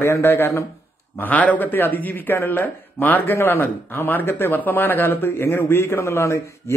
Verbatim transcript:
പറയാനുണ്ടായ കാരണം മഹാരോഗത്തെ അതിജീവിക്കാനുള്ള മാർഗങ്ങളാണത്. ആ മാർഗത്തെ വർത്തമാന കാലത്ത് എങ്ങനെ ഉപയോഗിക്കണം എന്നുള്ളതാണ്